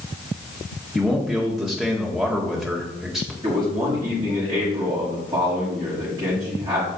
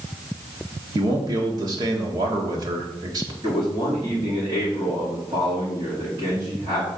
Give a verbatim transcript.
You won't be able to stay in the water with her. It was one evening in April of the following year that Genji happened